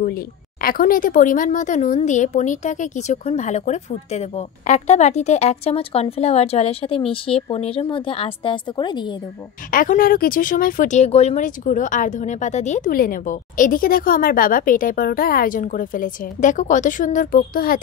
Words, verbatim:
গুলি। এখন এতে পরিমাণ মতো নুন দিয়ে পনিরটাকে কিছুক্ষণ ভালো করে ফুটতে দেব। একটা বাটিতে এক চামচ কর্নফ্লাওয়ার জলের সাথে মিশিয়ে পনিরের মধ্যে আস্তে আস্তে করে দিয়ে দেব। এখন আরো কিছু সময় ফুটিয়ে গোলমরিচ গুঁড়ো আর ধনেপাতা দিয়ে তুলে নেব। এদিকে দেখো আমার বাবা পেটাই পরোটার আয়োজন করে ফেলেছে। দেখো কত সুন্দর পোক্ত হাতে